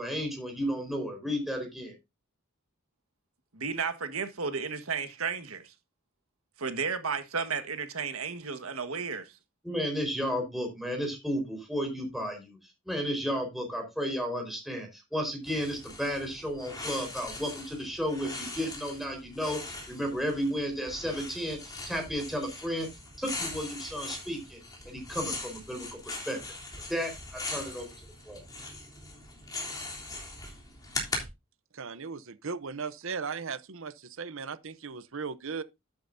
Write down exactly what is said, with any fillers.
angel and you don't know it. Read that again. Be not forgetful to entertain strangers, for thereby some have entertained angels unawares. Man, this y'all book, man. This food before you buy you. Man, this y'all book. I pray y'all understand. Once again, it's the baddest show on Clubhouse. Welcome to the show. If you didn't know, now you know. Remember, every Wednesday at seven ten, tap in, tell a friend. Tookie Williamson speaking, and he coming from a biblical perspective. With that, I turn it over to the floor. Con, it was a good one. Enough said. I didn't have too much to say, man. I think it was real good.